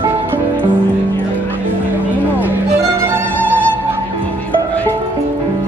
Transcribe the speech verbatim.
(no speech)